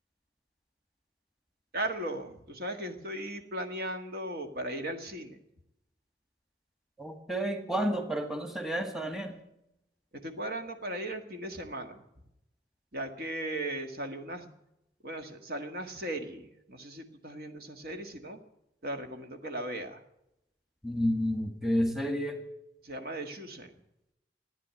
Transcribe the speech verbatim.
Carlos, tú sabes que estoy planeando para ir al cine. Ok, ¿cuándo? ¿Para cuándo sería eso, Daniel? Estoy cuadrando para ir el fin de semana, ya que salió una, bueno, sa- salió una serie. No sé si tú estás viendo esa serie, si no, te la recomiendo que la veas. Mm, ¿qué serie? Se llama The Chosen.